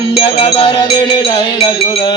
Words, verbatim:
Yaga bara dele daela